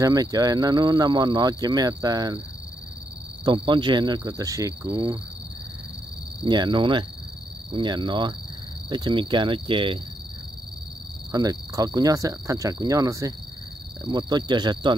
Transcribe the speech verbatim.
Mấy chỗ nó nó nằm ở nó chỉ mấy ta tổng bón gen nó có ta sẽ cũ nhà nó này cũng nhà nó để cho mình cả nó chơi hơn là khó cũng nhau sẽ thành sản cũng nhau nó sẽ một tối chờ sẽ toàn